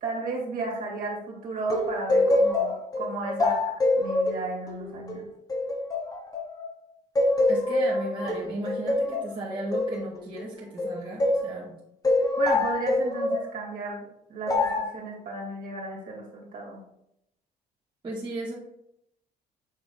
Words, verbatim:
tal vez viajaría al futuro para ver cómo, cómo es mi vida en unos años. Es que a mí me daría, imagínate que te sale algo que no quieres que te salga, o sea... Bueno, podrías entonces cambiar las decisiones para no llegar a ese resultado. Pues sí, eso